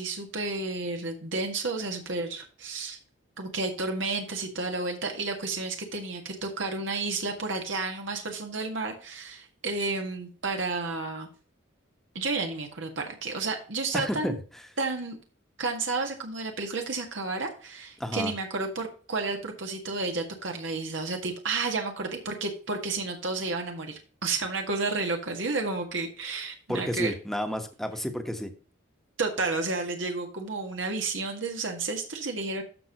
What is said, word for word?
súper denso, o sea, súper como que hay tormentas y toda la vuelta, y la cuestión es que tenía que tocar una isla por allá en lo más profundo del mar em, para... Yo ya ni me acuerdo para qué, o sea, yo estaba tan, tan cansada, o sea, como de la película que se acabara, que ni me Ajá. acuerdo por cuál era el propósito de ella tocar la isla, o sea, tipo, ah, ya me acordé, porque, porque si no todos se iban a morir, o sea, una cosa re loca, ¿sí? O sea, como que nada Porque que sí, ver. nada más. Ah, pues sí, porque sí. Total, o sea, le llegó como una visión de sus ancestros y le dijeron,